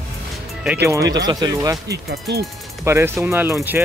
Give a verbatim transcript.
Eh, qué bonito está ese lugar. Icatú. Parece una lonchera.